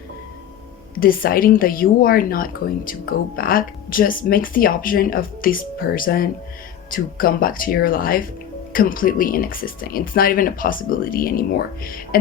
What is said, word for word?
deciding that you are not going to go back just makes the option of this person to come back to your life completely inexistent. It's not even a possibility anymore. And